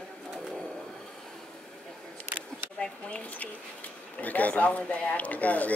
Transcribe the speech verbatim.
Go back Wednesday. That's the only day I can go.